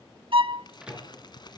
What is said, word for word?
(no speech)